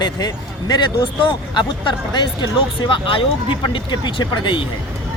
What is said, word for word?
थे। मेरे दोस्तों, अब उत्तर प्रदेश के लोक सेवा आयोग भी पंडित के पीछे पड़ गई है।